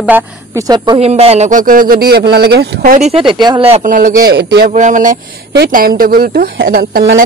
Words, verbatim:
বা পিছত পঢ়িম বা এনেকুৱাকৈ যদি আপোনালোকে থৈ দিছে তেতিয়াহ'লে আপোনালোকে এতিয়াৰ পৰা মানে সেই টাইম টেবুলটো মানে